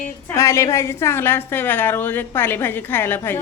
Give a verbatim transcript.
पालेभाजी चांगला असतंय बघा, रोज एक पालेभाजी खायला पाहिजे.